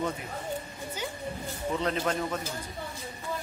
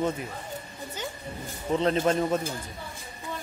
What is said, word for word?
कति हो? अच्छा पोर्ला नेपालीमा कति भन्छ?